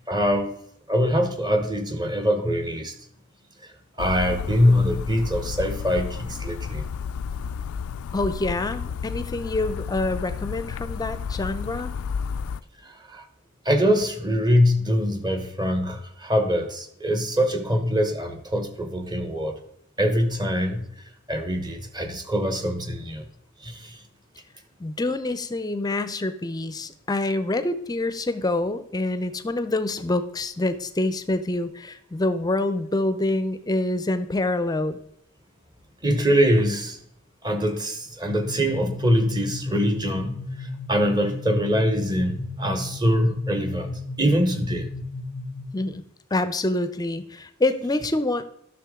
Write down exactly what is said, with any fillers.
Um, I will have to add it to my ever-growing list. I've been on a bit of sci-fi kicks lately. Oh, yeah? Anything you'd uh, recommend from that genre? I just reread Dunes by Frank Herbert. It's such a complex and thought-provoking world. Every time I read it, I discover something new. Dune is a masterpiece. I read it years ago, and it's one of those books that stays with you. The world building is unparalleled. It really is, and the and the theme of politics, religion, and environmentalism are so relevant even today. Mhm. Absolutely. It makes you want